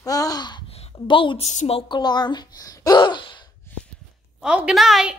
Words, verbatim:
Ugh, boat smoke alarm. Ugh. Oh, good night.